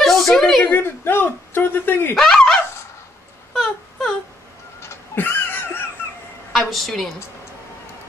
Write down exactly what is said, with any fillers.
No, go, go, go, go, no, throw the thingy. Ah! Uh, uh. I was shooting.